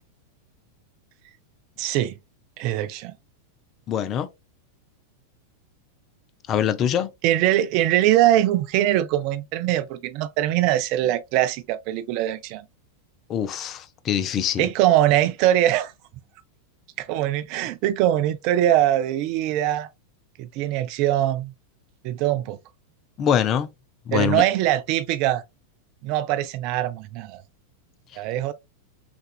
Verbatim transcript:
Sí, es de acción. Bueno, a ver la tuya. En, real- en realidad es un género como intermedio porque no termina de ser la clásica película de acción. Uf, qué Es difícil. como una historia, como una- es como una historia de vida que tiene acción, de todo un poco. Bueno, Pero bueno, no es la típica, no aparecen armas, nada. ¿La dejo?